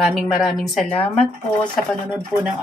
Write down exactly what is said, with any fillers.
Maraming maraming salamat po sa panonood po ng